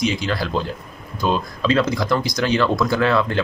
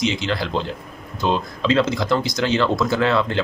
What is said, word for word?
है कि ना हेल्प हो जाए। तो अभी मैं आपको दिखाता हूँ किस तरह ये ना ओपन करना है आपने